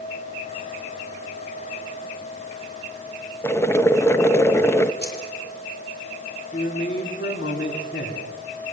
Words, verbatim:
Remain for a moment again.